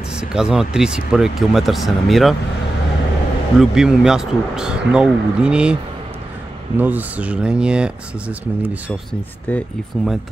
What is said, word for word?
Се казва, на тридесет и първи километър се намира. Любимо място от много години, но за съжаление са се сменили собствениците и в момента